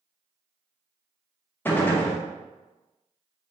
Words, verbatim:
(no speech)